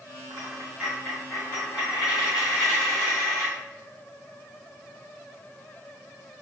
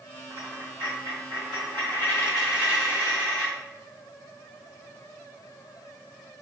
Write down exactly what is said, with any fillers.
(no speech)